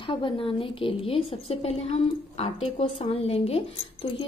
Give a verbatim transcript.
पराठा बनाने के लिए सबसे पहले हम आटे को सान लेंगे। तो ये